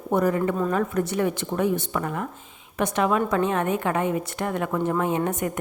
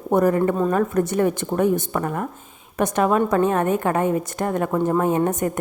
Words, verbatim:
ஒரு ரெண்டு மூணு நாள் ஃப்ரிட்ஜில் வச்சு கூட யூஸ் பண்ணலாம். இப்போ ஸ்டவ் ஆன் பண்ணி அதே கடாயை வச்சுட்டு அதில் கொஞ்சமாக எண்ணெய் சேர்த்து